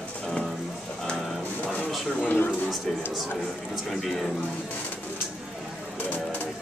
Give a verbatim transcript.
Um, um, I'm not sure when the release date is. I think it's going to be in